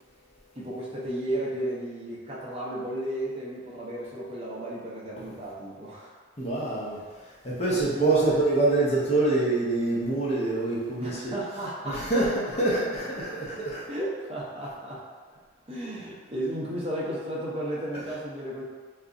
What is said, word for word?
tipo queste teiere piene di catrame bollente, mi potrà avere solo quella roba lì per l'eternità, tipo. Wow. E poi se posta per i vandalizzatori dei, dei muri, dei, dei pulizi. In cui sarai costretto per l'eternità a dire